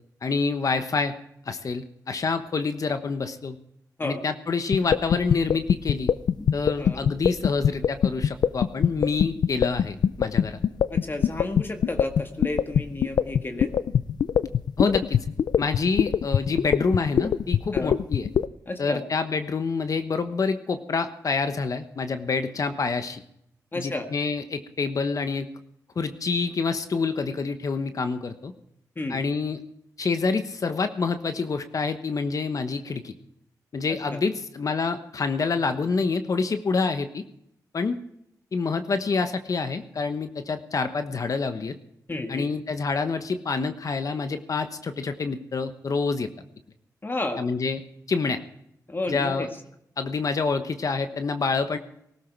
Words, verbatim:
आणि वायफाय असेल, अशा खोलीत जर आपण बसलो आणि हो. त्यात थोडीशी वातावरण निर्मिती केली, तर हां. अगदी सहजरित्या करू शकतो आपण. मी केलं आहे माझ्या घरात. अच्छा, सांगू शकता का कसले तुम्ही नियम हे केलेत? हो, नक्कीच. माझी अ, जी बेडरूम आहे ना, ती खूप हां. मोठी आहे. तर अच्छा, त्या बेडरूममध्ये एक बरोबर एक कोपरा तयार झालाय माझ्या बेडच्या पायाशी. अच्छा. जिथे एक टेबल आणि एक खुर्ची किंवा स्टूल कधी-कधी ठेवून मी काम करतो. हं. आणि शेजारीच सर्वात महत्त्वाची गोष्ट आहे ती म्हणजे माझी खिडकी. म्हणजे अच्छा. अगदीच मला खांद्याला लागून नाहीये, थोडीशी पुढं आहे ती. पण ती महत्त्वाची यासाठी आहे, कारण मी त्याच्यात चार पाच झाडं लावली आहेत. हं, हं. आणि त्या झाडांवरची पानं खायला माझे पाच छोटे-छोटे मित्र रोज येतात तिकडे. त्या हां. म्हणजे चिमण्या, ओह ज्या नाईस. अगदी माझ्या ओळखीच्या आहेत. त्यांना बाळं पण